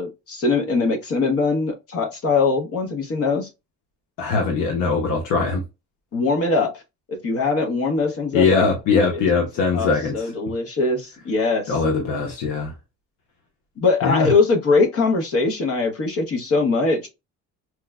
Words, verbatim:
cinnamon, and they make cinnamon bun hot style ones. Have you seen those? I haven't yet, no, but I'll try them. Warm it up. If you haven't warmed those things up. Yeah, yeah, yeah, ten oh, seconds. So delicious. Yes. Oh, they're the best, yeah. But yeah. I, it was a great conversation. I appreciate you so much.